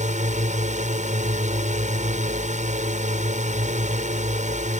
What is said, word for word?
(no speech)